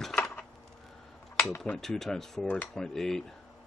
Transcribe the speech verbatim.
So zero point two times four is zero point eight.